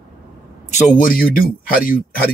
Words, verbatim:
So what do you do? How do you, how do you